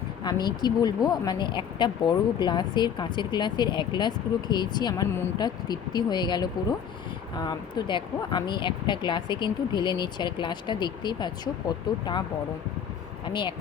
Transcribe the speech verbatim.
আমি কি বলবো, মানে একটা বড় গ্লাসের কাঁচের গ্লাসের এক গ্লাস পুরো খেয়েছি, আমার মনটা তৃপ্তি হয়ে গেল পুরো। তো দেখো আমি একটা গ্লাসে কিন্তু ঢেলে নিচ্ছি, আর গ্লাসটা দেখতেই পাচ্ছ কতটা বড়। আমি এক